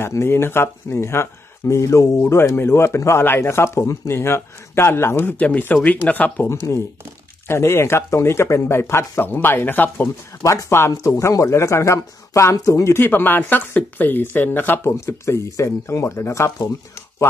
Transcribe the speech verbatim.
แบบนี้นะครับนี่ฮะมีรูด้วยไม่รู้ว่าเป็นเพราะอะไรนะครับผมนี่ฮะด้านหลังจะมีสวิตช์นะครับผมนี่อันนี้เองครับตรงนี้ก็เป็นใบพัดสองใบนะครับผมวัดความสูงทั้งหมดเลยแล้วกันครับความสูงอยู่ที่ประมาณสักสิบสี่เซนนะครับผมสิบสี่เซนทั้งหมดเลยนะครับผมความ